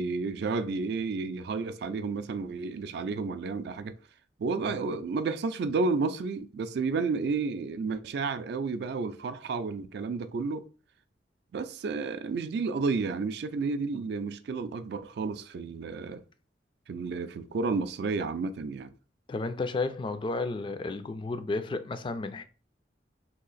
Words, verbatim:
يقعد ي- يهيص عليهم مثلا ويقلش عليهم ولا يعمل اي حاجه. هو بقى ما بيحصلش في الدوري المصري، بس بيبان ايه المشاعر قوي بقى والفرحه والكلام ده كله. بس آه، مش دي القضيه، يعني مش شايف ان هي دي المشكله الاكبر خالص في ال في ال في الكره المصريه عامه يعني. طب انت شايف موضوع ال- الجمهور بيفرق مثلا من